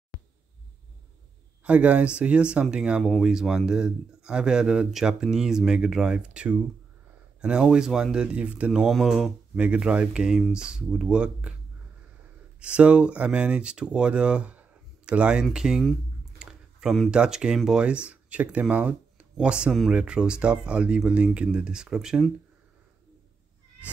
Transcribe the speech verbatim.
Hi guys, so here's something I've always wondered. I've had a Japanese Mega Drive two, and I always wondered if the normal Mega Drive games would work. So I managed to order The Lion King from Dutch Game Boys. Check them out. Awesome retro stuff. I'll leave a link in the description.